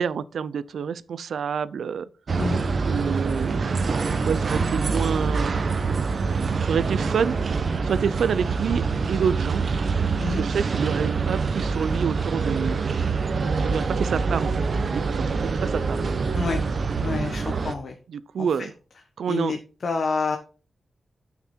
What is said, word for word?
En termes d'être responsable, heu, de ouais, ça aurait été moins ça aurait été fun ça aurait été fun avec lui et d'autres gens. Je sais qu'il aurait pas pris sur lui autant de il aurait pas fait sa part, en fait. Il est pas comme ça, il fait pas sa part. Ouais, ouais, je comprends, ouais. Du En coup, heu, fait, quand on est il en est pas